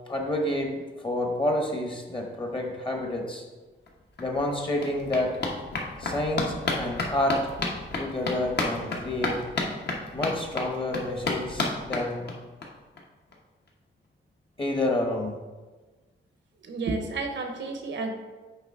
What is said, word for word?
advocate for policies that protect habitats, demonstrating that science and art together can create much stronger messages than either alone. Yes, I completely agree